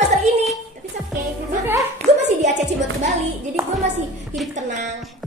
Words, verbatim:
semester ini, tapi it's okay karena gue masih di A C C buat ke Bali, jadi gue masih hidup tenang.